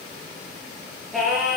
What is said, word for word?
(no speech)